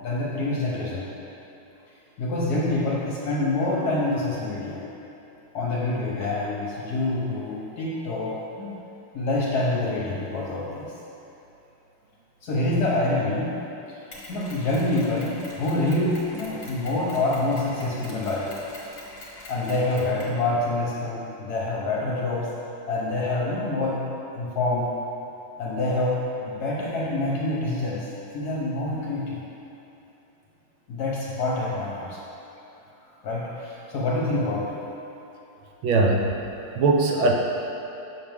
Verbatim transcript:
than the previous generation, because young people spend more time on the social media, on the video games, YouTube, TikTok, less time with the reading because of this. So here is the irony. You know, young people who read, you know, more are more successful in life, and they have better marks in the school, they have better jobs, and they have, you know, more informed, and they have better at making the decisions, and they are more creative. That's what I want also, right? So what do you think about it? Yeah, books are